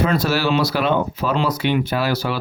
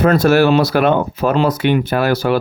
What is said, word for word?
Friends ಎಲ್ಲರಿಗೂ ನಮಸ್ಕಾರ. Farmers king ಚಾನಲ್ಗೆ ಸ್ವಾಗತ.